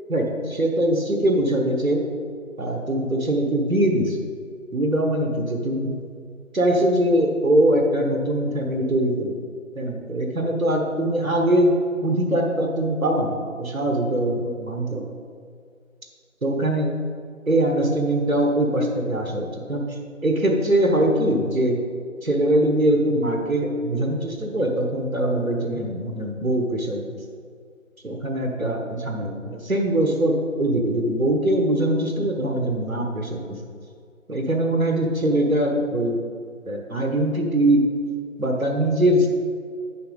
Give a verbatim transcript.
Right. সে তার স্ত্রীকে বুঝাবে যে আ তুমি তো ছেলেকে বিয়ে দিছো। বিয়ে দেওয়া মানে কি? যে তুমি চাইছো যে ও একটা নতুন ফ্যামিলি তৈরি করুক। তাই না? তো এখানে তো আর তুমি আগের অধিকার তো আর তুমি পাবা না। এটা স্বাভাবিকভাবে তোমাকে মানতে হবে। তো ওখানে এই আন্ডারস্ট্যান্ডিং টাও ওই পাশ থেকে আসা উচিত। কারণ এক্ষেত্রে হয় কি যে ছেলেরা যদি এরকম মাকে বোঝানোর চেষ্টা করে তখন তারা ভাবে যে হ্যাঁ, মনে হয় বউ প্রেশার দিচ্ছে। তো ওখানে একটা ঝামেলা হবে। সেম গোস ফর ওইদিকে। যদি বউকে বোঝানোর চেষ্টা করে তখন হয় যে মা প্রেশার দিচ্ছে। তো এখানে মনে হয় যে ছেলেটার ওই আইডেন্টিটি বা তার নিজের